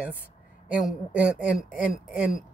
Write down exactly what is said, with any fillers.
and and and and, and